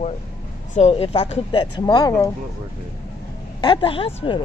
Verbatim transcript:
So if I cook that tomorrow at the hospital.